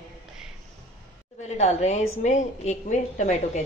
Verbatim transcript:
पहले डाल रहे हैं इसमें एक में टमाटो केचप।